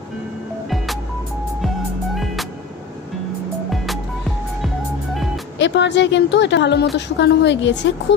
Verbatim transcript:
এ পর্যায়ে কিন্তু এটা ভালো মতো শুকানো হয়ে গিয়েছে। খুব